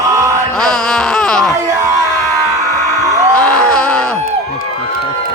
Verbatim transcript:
Ah!